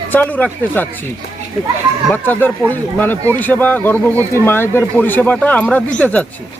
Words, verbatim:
চালু রাখতে চাচ্ছি। বাচ্চাদের মানে পরিষেবা, গর্ভবতী মায়েদের পরিষেবাটা আমরা দিতে চাচ্ছি।